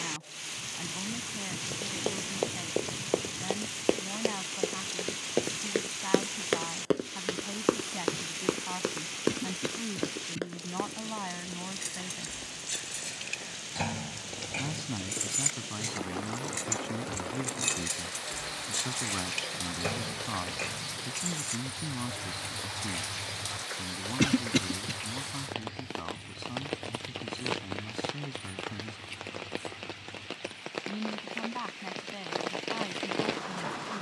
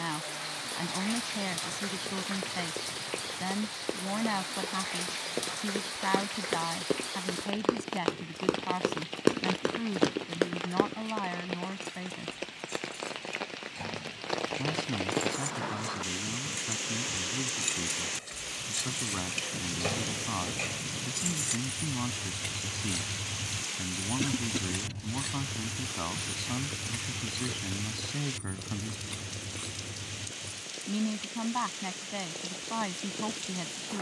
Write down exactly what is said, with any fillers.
out, and on the chair to see the children's face. Then, worn out but happy, he was proud to die, having paid his debt to the good parson, and proved that he was not a liar nor a traitor. Last night, the sacrifice of a young, affectionate, and beautiful creature was such a wretch and a little cause that seemed to him too monstrous to fear, and the one who grew more confident himself that some future physician must save her from his death. You need to come back next day for the prize he hoped to have.